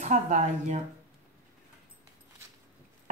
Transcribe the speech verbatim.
travail.